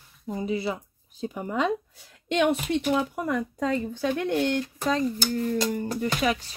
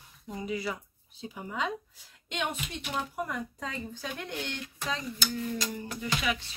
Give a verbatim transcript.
Donc déjà, c'est pas mal. Et ensuite, on va prendre un tag. Vous savez, les tags du, de chez Action.